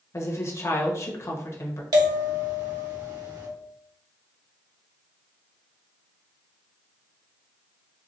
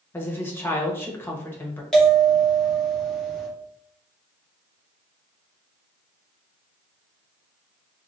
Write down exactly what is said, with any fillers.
as if his child should comfort him.